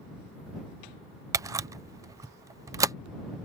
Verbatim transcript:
(no speech)